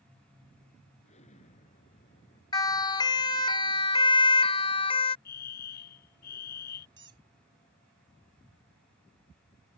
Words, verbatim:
(no speech)